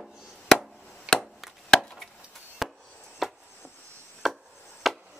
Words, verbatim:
(no speech)